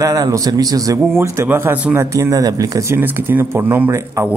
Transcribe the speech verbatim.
A los servicios de Google, te bajas una tienda de aplicaciones que tiene por nombre Aurora.